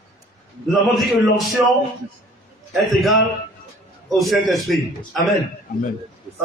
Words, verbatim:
Nous avons dit que l'onction est égale au Saint-Esprit. Amen. Amen.